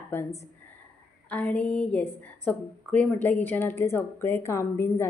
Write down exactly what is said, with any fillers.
Happens. आणि yes, सगळें म्हटल्यार किचनांतलें सगळें काम बीन जालें